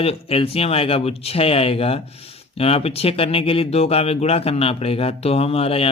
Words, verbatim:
जो एलसीएम आएगा वो छः आएगा। यहाँ पे छः करने के लिए दो का हमें गुणा करना पड़ेगा, तो हमारा यहाँ